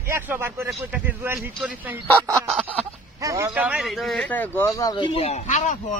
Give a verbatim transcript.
একশো বার করে কইতাছি জুয়েল হিট করিস না হিট করিস না। হ্যাঁ হিটটা মাইরে দিছে। এটা গজা হইছে। খারাপ